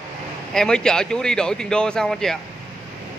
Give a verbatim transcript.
Em mới chở chú đi đổi tiền đô xong anh chị ạ.